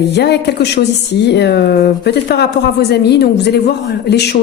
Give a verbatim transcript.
Il y a quelque chose ici, euh, peut-être par rapport à vos amis, donc vous allez voir les choses.